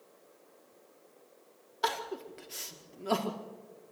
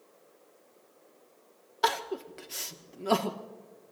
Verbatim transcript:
No.